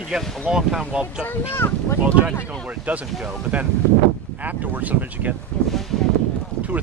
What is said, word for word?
You get a long time while, while Jack's going where it doesn't go, but then afterwards sometimes you get